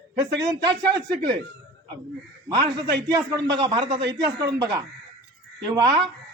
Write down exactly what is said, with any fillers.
हे सगळेजण त्याच शाळेत शिकले. महाराष्ट्राचा इतिहास काढून बघा, भारताचा इतिहास काढून बघा, तेव्हा